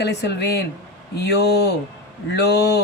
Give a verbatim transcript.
சொல்வேன். யோ, லோ,